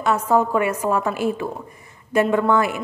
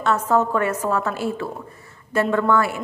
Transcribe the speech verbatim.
asal Korea Selatan itu dan bermain